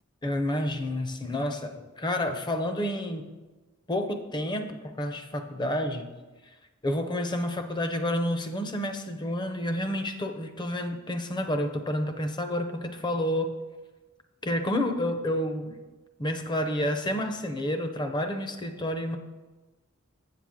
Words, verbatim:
Eu imagino, assim, nossa, cara, falando em pouco tempo por causa de faculdade, eu vou começar uma faculdade agora no segundo semestre do ano e eu realmente tô, tô vendo, pensando agora, eu tô parando pra pensar agora porque tu falou que é como eu, eu, eu mesclaria ser marceneiro, trabalho no escritório